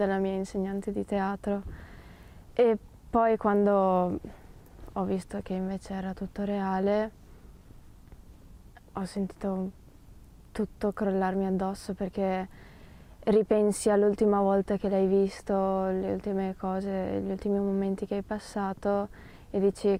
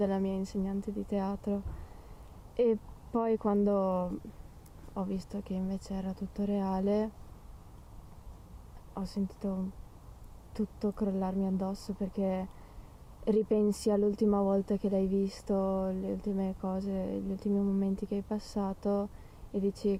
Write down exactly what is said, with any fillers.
dalla mia insegnante di teatro. E poi quando ho visto che invece era tutto reale, ho sentito tutto crollarmi addosso, perché ripensi all'ultima volta che l'hai visto, le ultime cose, gli ultimi momenti che hai passato e dici